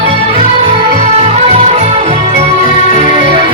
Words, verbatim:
(no speech)